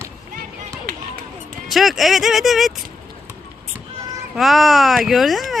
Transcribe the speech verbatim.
Çık. Evet evet evet. Vay, gördün mü?